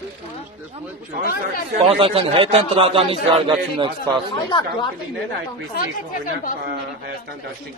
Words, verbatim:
Պարզական հետ են տրականից զարգացումներ սպասվում։ Հայաստան դաշնի